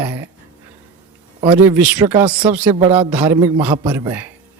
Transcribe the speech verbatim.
है और ये विश्व का सबसे बड़ा धार्मिक महापर्व है।